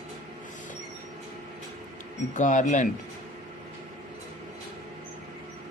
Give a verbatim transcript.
garland